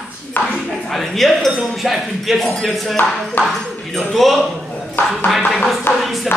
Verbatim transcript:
Ale nie to, co musiałem w tym pieczu piece i do to, słuchaj, te gospodyństwa